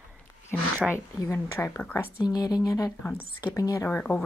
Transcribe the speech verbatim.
You're gonna try you're gonna try procrastinating at it, on skipping it or over